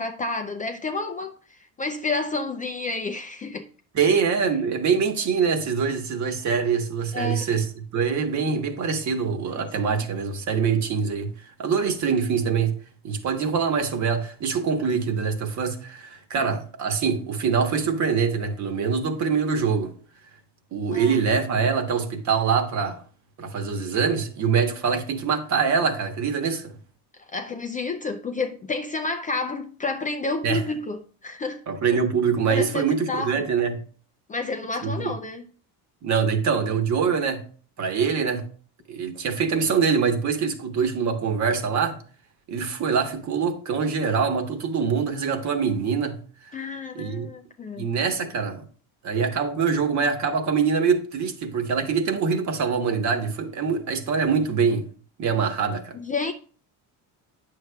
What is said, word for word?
Tratado, deve ter uma, uma, uma inspiraçãozinha aí. Tem, é, é bem mentinho, né? Esses dois, esses dois séries, essas duas séries, É, esses dois é bem, bem parecido a temática mesmo, série meio teens aí. Adoro Stranger Things também. A gente pode desenrolar mais sobre ela. Deixa eu concluir aqui The Last of Us. Cara, assim, o final foi surpreendente, né? Pelo menos do primeiro jogo. O, ele é. leva ela até o hospital lá pra, pra fazer os exames e o médico fala que tem que matar ela, cara. Acredita nisso? Acredito, porque tem que ser macabro pra prender o É, público. pra prender o público, mas Parece isso foi ser muito bizarro. chocante, né? Mas ele não matou, não, né? Não, daí então, deu o Joel, né? Pra ele, né? Ele tinha feito a missão dele, mas depois que ele escutou isso numa conversa lá, ele foi lá, ficou loucão geral, matou todo mundo, resgatou a menina. E, Caraca. e nessa, cara, aí acaba o meu jogo, mas acaba com a menina meio triste, porque ela queria ter morrido pra salvar a humanidade. Foi, é mu- a história é muito bem, bem amarrada, cara. Gente.